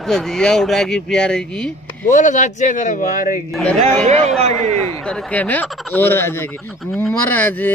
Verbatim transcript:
एवढा की प्यारे की बोल सच्चे दरबार की और आ जाएगी महाराज।